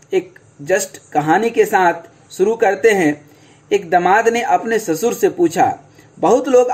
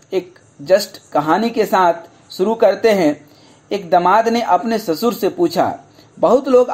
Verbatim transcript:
एक जस्ट कहानी के साथ शुरू करते हैं। एक दामाद ने अपने ससुर से पूछा, बहुत लोग